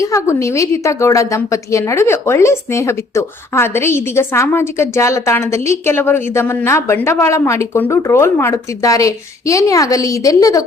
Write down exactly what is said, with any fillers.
ಹಾಗೂ ನಿವೇದಿತಾ ಗೌಡ ದಂಪತಿಯ ನಡುವೆ ಒಳ್ಳೆ ಸ್ನೇಹವಿತ್ತು. ಆದರೆ ಇದೀಗ ಸಾಮಾಜಿಕ ಜಾಲತಾಣದಲ್ಲಿ ಕೆಲವರು ಇದನ್ನ ಬಂಡವಾಳ ಮಾಡಿಕೊಂಡು ಟ್ರೋಲ್ ಮಾಡುತ್ತಿದ್ದಾರೆ. ಏನೇ ಆಗಲಿ ಇದೆಲ್ಲದ